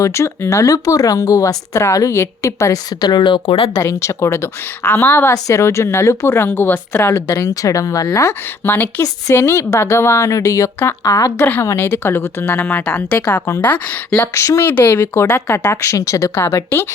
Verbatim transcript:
రోజు నలుపు రంగు వస్త్రాలు ఎట్టి పరిస్థితులలో కూడా ధరించకూడదు. అమావాస్య రోజు నలుపు రంగు వస్త్రాలు ధరించడం వల్ల మనకి శని భగవానుడి యొక్క ఆగ్రహం అనేది కలుగుతుందన్నమాట. అంతేకాకుండా లక్ష్మీదేవి కూడా కటాక్షించదు. కాబట్టి